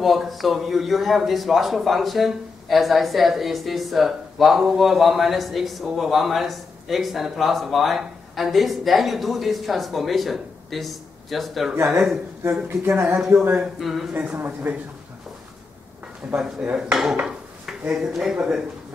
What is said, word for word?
work. So you, you have this rational function, as I said, is this uh, one over one minus x over one minus x and plus y. And this, then you do this transformation. This just the... Yeah, that's, so can I help you uh, mm-hmm. in some motivation? But uh, the book.